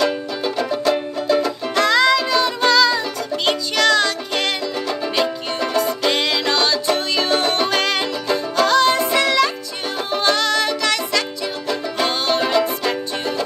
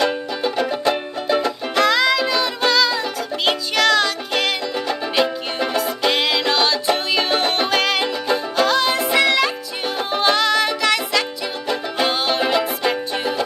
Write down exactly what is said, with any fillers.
(no speech)